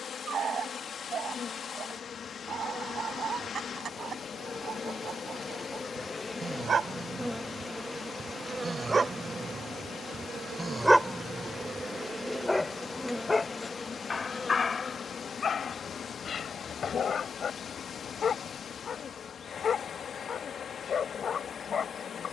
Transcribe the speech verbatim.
(no speech)